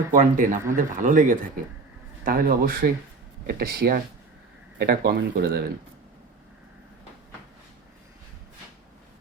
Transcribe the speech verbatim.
Content আপনাদের ভালো লেগে থাকে তাহলে অবশ্যই একটা শেয়ার, এটা কমেন্ট করে দেবেন।